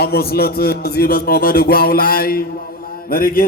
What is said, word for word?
ሐሙስ ዕለት እዚህ በጾመ ድጓው ላይ